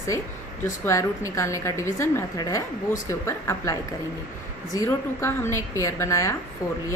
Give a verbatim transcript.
से जो square root निकालने का डिवीजन मेथड है वो उसके ऊपर अप्लाई करेंगे। जीरो टू का हमने एक पेयर बनाया, फोर लिया।